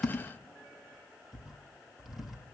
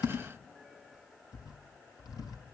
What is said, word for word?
(no speech)